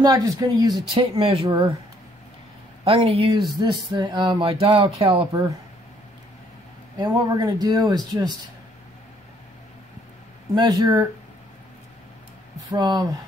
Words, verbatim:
I'm not just going to use a tape measurer. I'm going to use this thing, uh, my dial caliper. And what we're going to do is just measure from